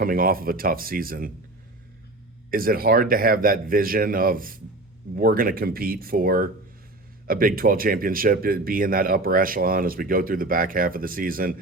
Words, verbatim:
coming off of a tough season. Is it hard to have that vision of we're going to compete for a Big twelve championship, be in that upper echelon as we go through the back half of the season?